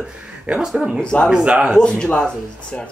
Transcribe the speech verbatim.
É umas coisas muito claro, bizarras. Poço assim. de Lázaro, certo?